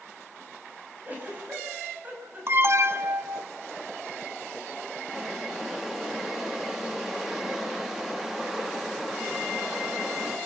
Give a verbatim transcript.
(no speech)